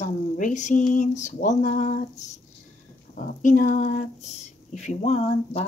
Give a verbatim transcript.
some raisins, walnuts, uh, peanuts if you want, but